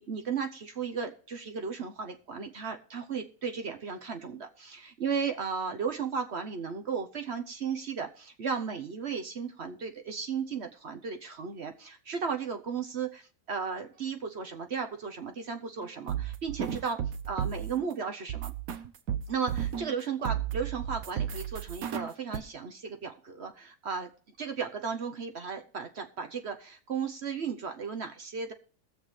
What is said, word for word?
你跟他提出一个就是一个流程化的一个管理，他他会对这点非常看重的。因为呃流程化管理能够非常清晰的让每一位新团队的新进的团队的成员知道这个公司呃第一步做什么，第二步做什么，第三步做什么，并且知道呃每一个目标是什么。那么这个流程化流程化管理可以做成一个非常详细的一个表格啊、呃，这个表格当中可以把它把把把这个公司运转的有哪些的